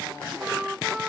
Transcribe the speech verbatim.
(no speech)